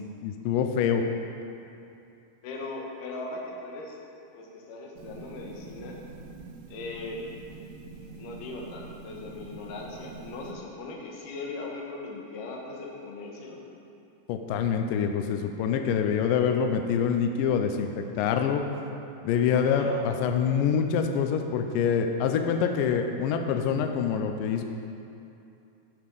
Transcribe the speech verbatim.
y estuvo feo. Pero pero ahora que tú eres, pues, que estás estudiando medicina, eh, no digo, tan desde mi ignorancia, ¿no se supone que sí debió haberlo limpiado antes de ponérselo? Totalmente, viejo. Se supone que debió de haberlo metido en líquido a desinfectarlo. Debía de pasar muchas cosas porque haz de cuenta que una persona como lo que hizo